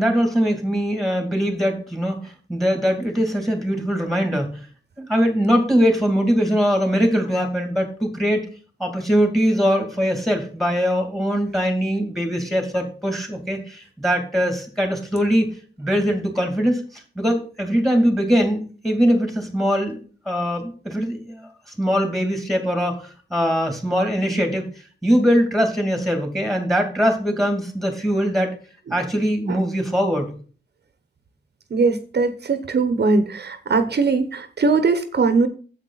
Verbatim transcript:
That also makes me uh, believe that you know that, that it is such a beautiful reminder. I mean, not to wait for motivation or a miracle to happen, but to create opportunities or for yourself by your own tiny baby steps or push. Okay, that uh, s- kind of slowly builds into confidence, because every time you begin, even if it's a small, uh, if it's a small baby step or a uh, small initiative, you build trust in yourself. Okay, and that trust becomes the fuel that actually moves you forward. Yes, that's a true one. Actually, through this conversation,